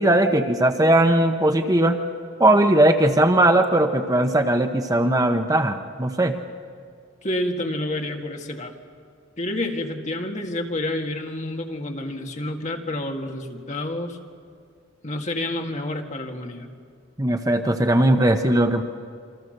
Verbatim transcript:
habilidades que quizás sean positivas o habilidades que sean malas, pero que puedan sacarle quizás una ventaja. No sé. Sí, yo también lo vería por ese lado. Yo creo que efectivamente sí se podría vivir en un mundo con contaminación nuclear, pero los resultados no serían los mejores para la humanidad. En efecto, sería muy impredecible lo que